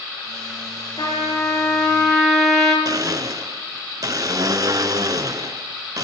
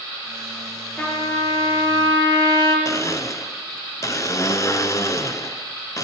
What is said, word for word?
(no speech)